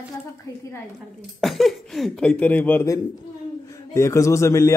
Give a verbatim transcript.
सब खैती रही भर दिन खैते रही भर दिन एक खुशबू से मिल